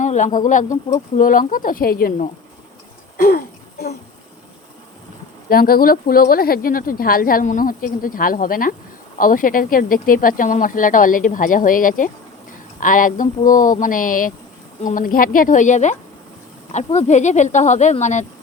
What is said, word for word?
লঙ্কাগুলো একদম পুরো ফুলো লঙ্কা, তো সেই জন্য লঙ্কাগুলো ফুলো বলে সেই জন্য একটু ঝাল ঝাল মনে হচ্ছে, কিন্তু ঝাল হবে না। অবশ্যই এটাকে দেখতেই পাচ্ছ আমার মশলাটা অলরেডি ভাজা হয়ে গেছে, আর একদম পুরো মানে মানে ঘ্যাট ঘ্যাট হয়ে যাবে, আর পুরো ভেজে ফেলতে হবে, মানে